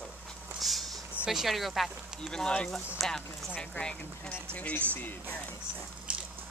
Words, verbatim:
So she already wrote back. Even like them, Greg and, and then too. Hayseed.